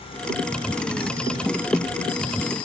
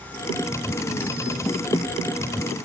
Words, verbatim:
(no speech)